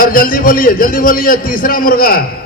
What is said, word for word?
और जल्दी बोलिए जल्दी बोलिए तीसरा मुर्गा